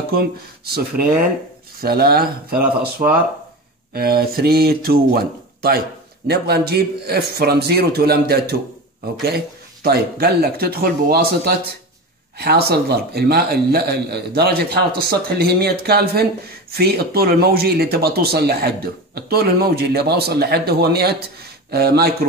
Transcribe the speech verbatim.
لكم صفرين ثلاث ثلاث أصفار ثري تو ون. طيب نبغى نجيب اف from زيرو to لامدا تو. اوكي طيب قال لك تدخل بواسطة حاصل ضرب الماء درجة حرارة السطح اللي هي مئة كالفن في الطول الموجي اللي تبغى توصل لحده. الطول الموجي اللي ابغى اوصل لحده هو مئة مايكرو